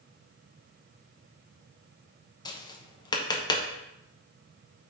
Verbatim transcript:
(no speech)